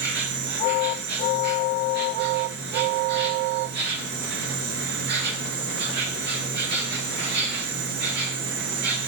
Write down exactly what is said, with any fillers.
(no speech)